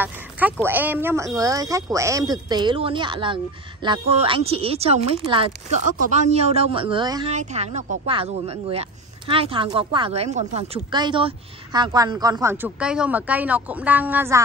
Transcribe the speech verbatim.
khách của em nhá mọi người ơi, khách của em thực tế luôn ý ạ, là là cô anh chị ấy chồng ấy là cỡ có bao nhiêu đâu mọi người ơi, hai tháng là có quả rồi mọi người ạ. Hai tháng có quả rồi, em còn khoảng chục cây thôi. Hàng còn còn khoảng chục cây thôi mà cây nó cũng đang già.